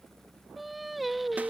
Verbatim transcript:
(no speech)